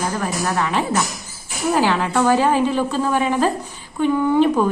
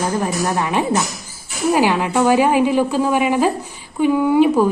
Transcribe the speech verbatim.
അത് വരുന്നതാണ്. ഇതാ ഇങ്ങനെയാണ് കേട്ടോ വരിക. അതിന്റെ ലുക്ക് എന്ന് പറയണത് കുഞ്ഞു പൂ